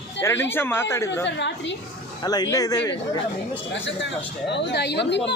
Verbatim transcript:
ಎರಡು ನಿಮಿಷ ಮಾತಾಡಿದ್ರು ರಾತ್ರಿ ಅಲ್ಲ ಇಲ್ಲೇ ಇದ್ದೇವೆ.